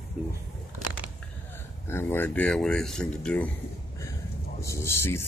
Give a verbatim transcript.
I have no idea what they think to do. This is a C